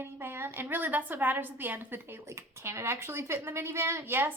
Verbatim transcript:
minivan, and really that's what matters at the end of the day. Like, can it actually fit in the minivan? Yes.